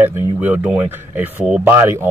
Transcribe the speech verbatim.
than you will doing a full body on.